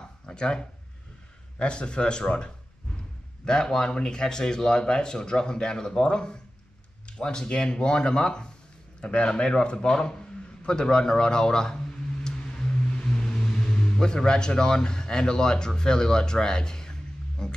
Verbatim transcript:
okay? That's the first rod. That one, when you catch these low baits, you'll drop them down to the bottom. Once again, wind them up about a metre off the bottom, put the rod in a rod holder with the ratchet on and a light, fairly light drag.